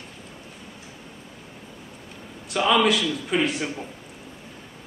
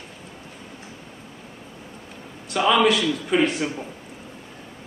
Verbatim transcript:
So our mission is pretty simple.